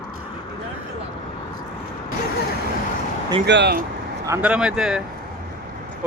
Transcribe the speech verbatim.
ఇంకా అందరం అయితే